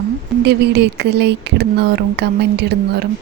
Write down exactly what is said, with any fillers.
എൻ്റെ വീഡിയോക്ക് like ഇടുന്നവരും comment ഇടുന്നവരും